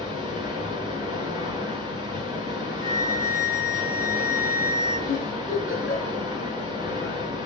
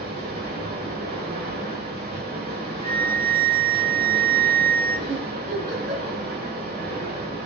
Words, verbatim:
(no speech)